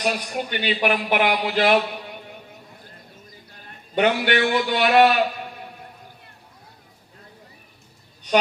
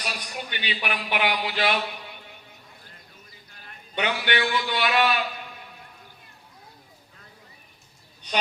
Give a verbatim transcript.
સંસ્કૃતિની પરંપરા મુજબ બ્રહ્મદેવો દ્વારા